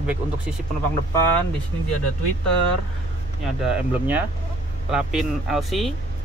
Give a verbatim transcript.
Baik untuk sisi penumpang depan, di sini dia ada tweeter, ini ada emblemnya, lapin L C,